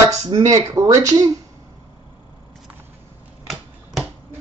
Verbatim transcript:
Nick Ritchie.